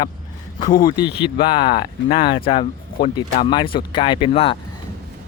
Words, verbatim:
ครับคู่ที่คิดว่าน่าจะคนติดตามมากที่สุดกลายเป็นว่า